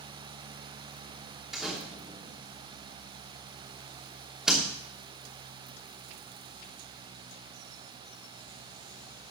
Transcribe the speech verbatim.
(no speech)